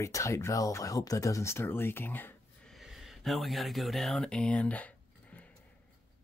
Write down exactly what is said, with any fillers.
Very tight valve. I hope that doesn't start leaking. Now we gotta go down and